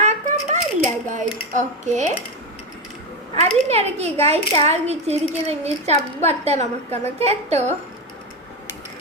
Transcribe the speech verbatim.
ആക്കാൻ guys. Okay, അതിനിടയ്ക്ക് guys ആകെ ചിരിക്കുന്നെങ്കിൽ ചബ്ബത്ത നമുക്കാണ് കേട്ടോ.